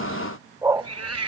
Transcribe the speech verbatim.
(no speech)